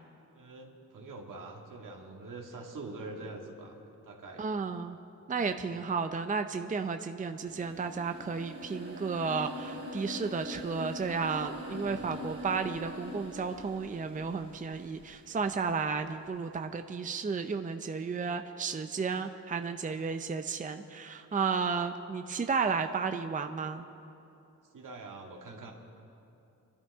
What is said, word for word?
呃，朋友吧，就两呃三四五个人这样子吧，大概。嗯，那也挺好的。那景点和景点之间，大家可以拼个的士的车，这样，因为法国巴黎的公共交通也没有很便宜，算下来你不如打个的士，又能节约时间，还能节约一些钱。啊、你期待来巴黎玩吗？期待啊，我看看。